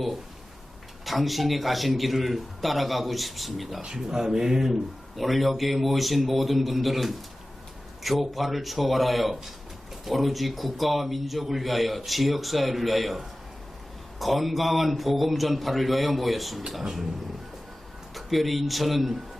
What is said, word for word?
당신이 가신 길을 따라가고 싶습니다. 아멘. 오늘 여기에 모이신 모든 분들은 교파를 초월하여 오로지 국가와 민족을 위하여, 지역사회를 위하여, 건강한 복음 전파를 위하여 모였습니다. 아멘. 특별히 인천은